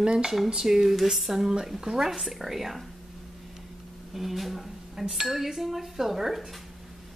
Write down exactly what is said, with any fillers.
Dimension to the sunlit grass area. And I'm still using my filbert.